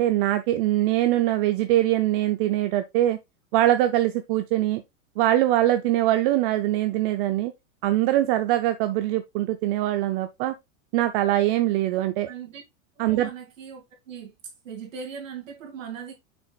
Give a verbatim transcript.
నాకే నేను నా వెజిటేరియన్ నేను తినేటట్టే వాళ్ళతో కలిసి కూర్చొని, వాళ్ళు వాళ్ళు తినేవాళ్ళు, నాది నేను తినేదాన్ని. అందరం సరదాగా కబుర్లు చెప్పుకుంటూ తినేవాళ్ళం తప్ప, నాకలా ఏం లేదు. అంటే అంటే ఇప్పుడు అందరు మనకి ఒకటి వెజిటేరియన్ అంటే ఇప్పుడు మనది